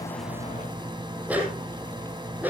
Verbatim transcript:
(no speech)